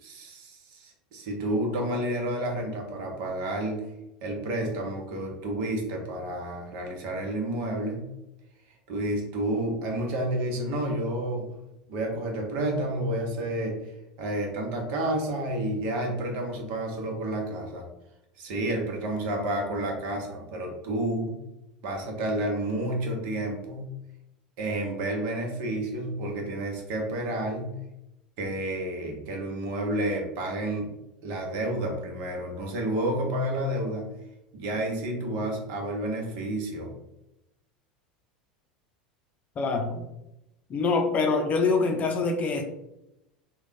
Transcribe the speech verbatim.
Si tú tomas el dinero de la renta para pagar el préstamo que tuviste para realizar el inmueble, tú, dices- tú, hay mucha gente que dice, no, yo voy a coger este préstamo, voy a hacer eh, tanta casa y ya el préstamo se paga solo con la casa. Sí, el préstamo se va a pagar con la casa, pero tú vas a tardar mucho tiempo en ver beneficios porque tienes que esperar que, que los inmuebles paguen la deuda primero. Entonces, luego que pague la deuda, ya ahí sí tú vas a ver beneficio. Claro. No, pero yo digo que en caso de que